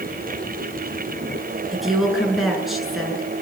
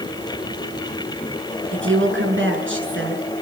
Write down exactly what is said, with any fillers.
"If you will come back," she said,